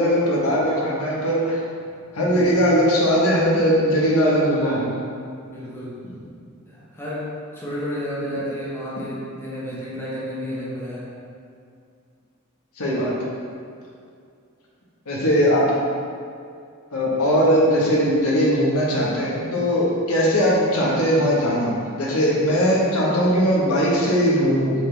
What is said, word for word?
तो लाभ करता है, पर हर जगह का अलग स्वाद है, हर जगह का अलग मजा है। बिल्कुल। हर छोटे छोटे जगह पे जाके वहाँ के नए नए व्यंजन ट्राई करने में ही अलग मजा है। सही बात है। वैसे आप अ, और जैसे जगह घूमना चाहते हैं तो कैसे आप चाहते हैं वहां जाना? जैसे मैं चाहता हूँ कि मैं बाइक से ही घूमूं,